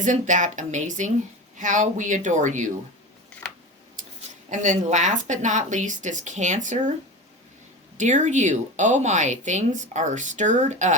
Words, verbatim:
Isn't that amazing? How we adore you. And then last but not least is Cancer. Dear you, oh my, things are stirred up.